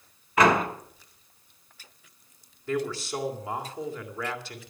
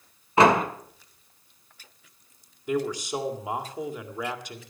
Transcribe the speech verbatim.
They were so muffled and wrapped in